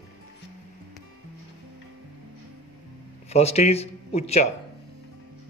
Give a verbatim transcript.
First is Ucha.